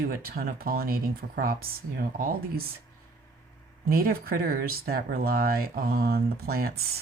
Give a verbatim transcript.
do a ton of pollinating for crops. You know, all these native critters that rely on the plants